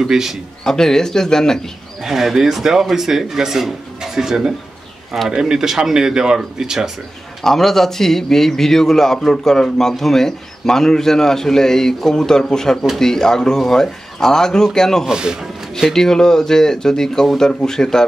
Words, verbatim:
বেশি। আপনি rest test দেন নাকি? হ্যাঁ রেস্ট দেওয়া হয়েছে গাছের সিজনে, আর এমনিতে সামনে দেওয়ার ইচ্ছা আছে। আমরা চাচ্ছি এই ভিডিওগুলো আপলোড করার মাধ্যমে মানুষ যেন আসলে এই কবুতর পোষার প্রতি আগ্রহ হয়। আর আগ্রহ কেন হবে সেটি হলো যে যদি কবুতর পুষে তার